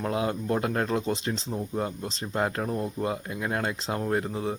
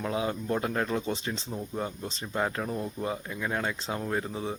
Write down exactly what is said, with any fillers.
നമ്മൾ ആ ഇമ്പോർട്ടൻ്റ് ആയിട്ടുള്ള ക്വസ്റ്റ്യൻസ് നോക്കുക, ക്വസ്റ്റ്യൻ പാറ്റേൺ നോക്കുക, എങ്ങനെയാണ് എക്സാം വരുന്നത്,